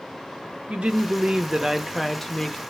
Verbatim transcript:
You didn't believe that I'd try to make